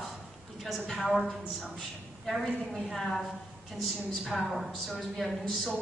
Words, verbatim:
because of power consumption. Everything we have consumes power. So as we have new solar